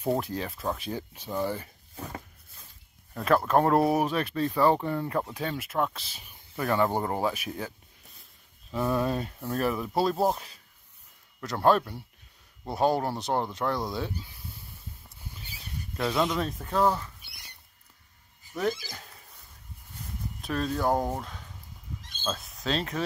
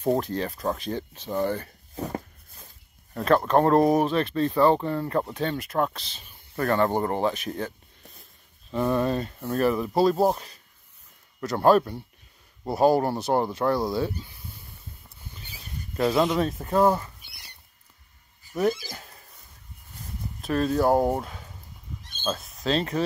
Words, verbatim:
forty F trucks yet, so a couple of Commodores, X B Falcon, a couple of Thames trucks. We're going to have a look at all that shit yet. So, and we go to the pulley block, which I'm hoping will hold on the side of the trailer there. Goes underneath the car, there, to the old, I think